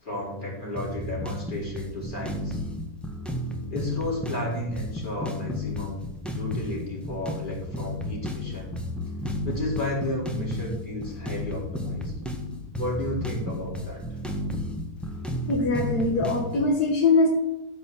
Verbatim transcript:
From technology demonstration to science, ISRO's planning ensure maximum utility for like from each mission, which is why the mission feels highly optimized. What do you think about that? Exactly. The optimization is